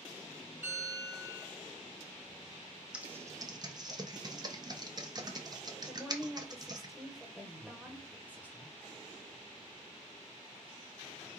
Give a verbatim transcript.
morning of the sixteenth at the dawn.